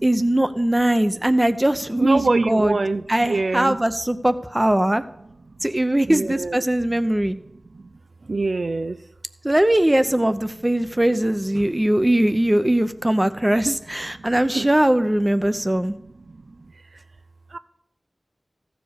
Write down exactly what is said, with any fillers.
is not nice. And I just It's not wish, what you God, want. I have a Yes. superpower to erase this Yeah. person's memory. Yes. So let me hear some of the phrase- phrases you, you, you, you, you've come across, and I'm sure I will remember some.